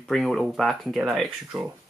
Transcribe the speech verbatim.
bring it all back and get that extra draw.